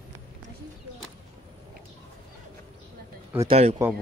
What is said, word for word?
Retard quoi?